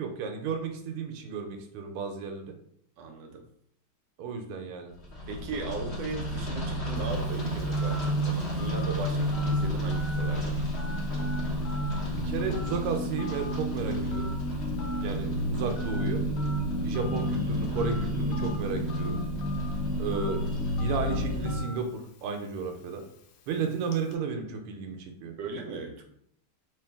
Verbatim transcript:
Yok yani görmek istediğim için görmek istiyorum bazı yerleri. Anladım. O yüzden yani. Peki Avrupa'ya dışına çıktığında Avrupa'ya gidiyorlar. Dünyada başka ülkelerin hangi ülkeler var? Bir kere Uzak Asya'yı ben çok merak ediyorum. Yani Uzak Doğu'yu. Japon kültürünü, Kore kültürünü çok merak ediyorum. Ee, yine aynı şekilde Singapur, aynı coğrafyada. Ve Latin Amerika da benim çok ilgimi çekiyor. Öyle mi?